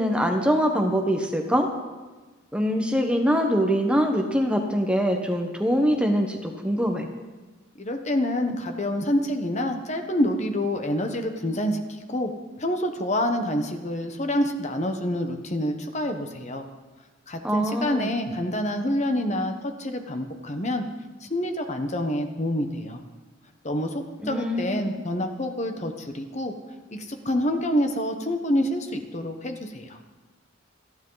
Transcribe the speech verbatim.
안정화 방법이 있을까? 음식이나 놀이나 루틴 같은 게 좀 도움이 되는지도 궁금해. 이럴 때는 가벼운 산책이나 짧은 놀이로 에너지를 분산시키고 평소 좋아하는 간식을 소량씩 나눠주는 루틴을 추가해 보세요. 같은 아, 시간에 간단한 훈련이나 터치를 반복하면 심리적 안정에 도움이 돼요. 너무 소극적일 땐 음, 변화 폭을 더 줄이고 익숙한 환경에서 충분히 쉴 수 있도록 해주세요.